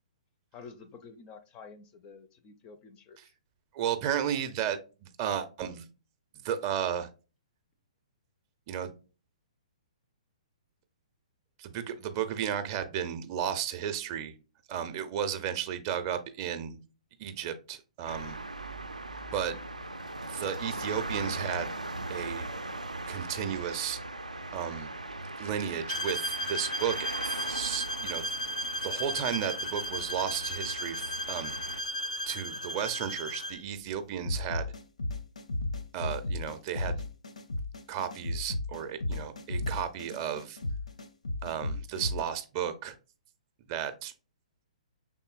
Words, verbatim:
How does the Book of Enoch tie into the to the Ethiopian church? Well, apparently that um, the uh, you know the book the Book of Enoch had been lost to history. Um, it was eventually dug up in Egypt, um, but the Ethiopians had a continuous um, lineage with this book. You know, the whole time that the book was lost to history um, to the Western Church, the Ethiopians had, uh, you know, they had copies or you know a copy of um, this lost book that